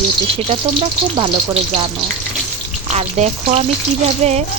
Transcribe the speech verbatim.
ভিডিওতে, সেটা তোমরা খুব ভালো করে জানো। আর দেখো আমি কিভাবে